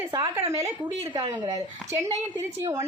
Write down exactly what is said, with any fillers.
சாக்கடை மேலே குடியிருக்காங்கிறாரு. சென்னையும் திருச்சியும்